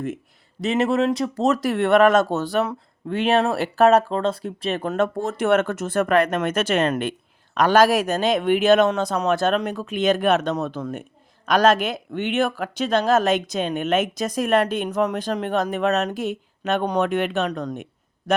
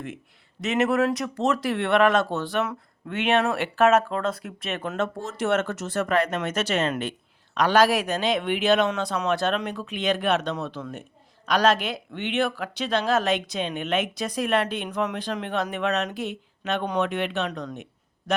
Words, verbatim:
దీని గురించి పూర్తి వివరాల కోసం వీడియోను ఎక్కడ కూడా స్కిప్ చేయకుండా పూర్తి వరకు చూసే ప్రయత్నం అయితే చేయండి. అలాగైతేనే వీడియోలో ఉన్న సమాచారం మీకు క్లియర్గా అర్థమవుతుంది. అలాగే వీడియో ఖచ్చితంగా లైక్ చేయండి. లైక్ చేసి ఇలాంటి ఇన్ఫర్మేషన్ మీకు అందివ్వడానికి నాకు మోటివేట్గా ఉంటుంది.